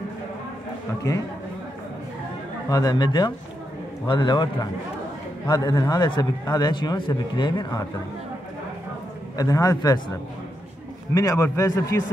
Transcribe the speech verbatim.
اوكي هذا ميدل وهذا لور ترانك. هذا اذا هذا سبك هذا شنو سبكليفيان ارتري. اذا هذا فيرست لب من يعبر فيرست لب شي